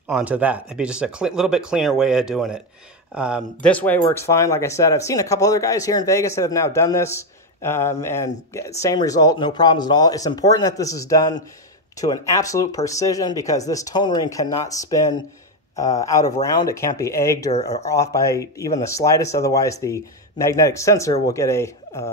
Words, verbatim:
onto that. It'd be just a little bit cleaner way of doing it. Um, this way works fine. Like I said, I've seen a couple other guys here in Vegas that have now done this, um, and same result, no problems at all. It's important that this is done to an absolute precision, because this tone ring cannot spin uh, out of round. It can't be egged or, or off by even the slightest. Otherwise, the magnetic sensor will get a uh,